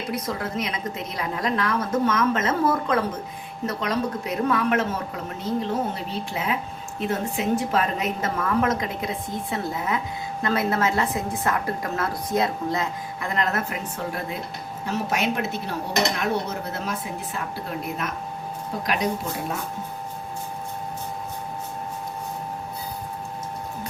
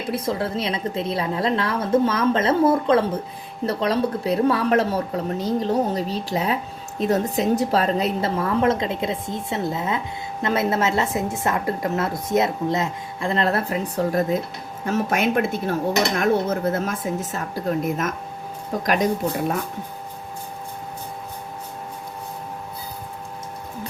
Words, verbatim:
எப்படி சொல்கிறதுன்னு எனக்கு தெரியல. அதனால் நான் வந்து மாம்பழம் மோர் குழம்பு, இந்த குழம்புக்கு பேர் மாம்பழம் மோர் குழம்பு. நீங்களும் உங்கள் வீட்டில் இது வந்து செஞ்சு பாருங்கள். இந்த மாம்பழம் கிடைக்கிற சீசனில் நம்ம இந்த மாதிரிலாம் செஞ்சு சாப்பிட்டுக்கிட்டோம்னா ருசியாக இருக்கும்ல. அதனால தான் ஃப்ரெண்ட்ஸ் சொல்கிறது, நம்ம பயன்படுத்திக்கணும். ஒவ்வொரு நாளும் ஒவ்வொரு விதமாக செஞ்சு சாப்பிட்டுக்க வேண்டியதுதான். இப்போ கடுகு போட்டுடலாம்.